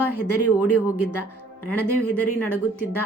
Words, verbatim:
ಹೆದರಿ ಓಡಿ ಹೋಗಿದ್ದ. ರಣದೇವ್ ಹೆದರಿ ನಡುಗುತ್ತಿದ್ದ.